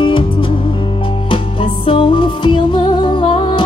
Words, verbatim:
That's all I feel my life.